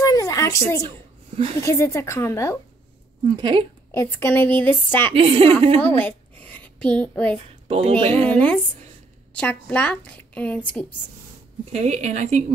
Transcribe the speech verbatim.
one is actually, because it's a combo. Okay. It's going to be the Stats waffle with pink, with bananas, bananas, Choc Block, and Scoops. Okay, and I think